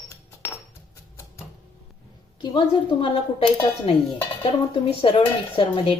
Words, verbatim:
किंवा जर तुम्हाला कुटायचाच नाहीये तर मग तुम्ही सरळ मिक्सरमध्ये